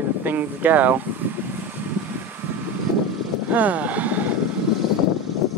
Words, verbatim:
things go.